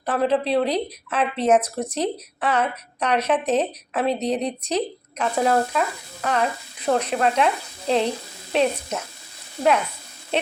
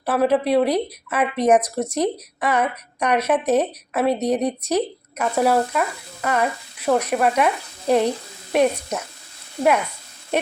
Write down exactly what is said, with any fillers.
Tomato puree আর পেঁয়াজ কুচি, আর তার সাথে আমি দিয়ে দিচ্ছি কাঁচা লঙ্কা আর সর্ষে বাটার এই পেস্টটা। ব্যাস